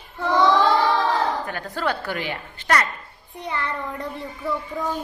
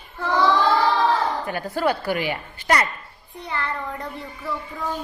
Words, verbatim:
चला तर सुरुवात करूया. Start. C R O W crow crow